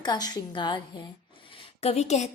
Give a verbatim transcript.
का श्रृंगार है। कवि कहते